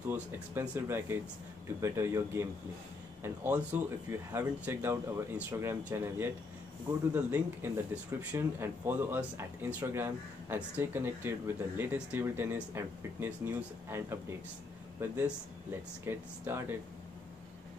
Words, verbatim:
those expensive rackets to better your gameplay. And also, if you haven't checked out our Instagram channel yet, go to the link in the description and follow us at Instagram and stay connected with the latest table tennis and fitness news and updates. With this, let's get started.